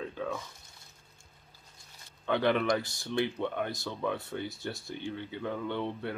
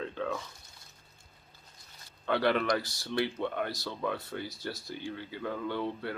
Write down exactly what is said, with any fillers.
right now. I gotta like sleep with ice on my face just to even get a little bit